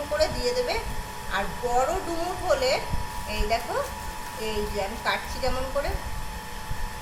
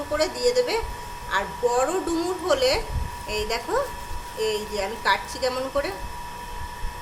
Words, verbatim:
করে দিয়ে দেবে। আর বড় ডুমুর হলে এই দেখো, এই যে আমি কাটছি যেমন করে,